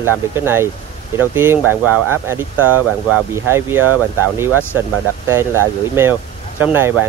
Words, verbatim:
Làm được cái này thì đầu tiên bạn vào App Editor, bạn vào Behavior, bạn tạo New Action, bạn đặt tên là gửi mail. Trong này bạn